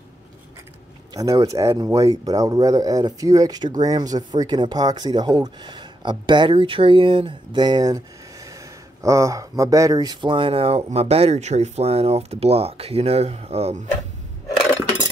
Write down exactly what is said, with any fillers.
I know it's adding weight, but I would rather add a few extra grams of freaking epoxy to hold a battery tray in than uh, my batteries flying out, my battery tray flying off the block, you know. Um,